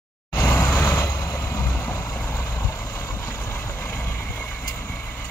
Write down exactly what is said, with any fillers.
(no speech)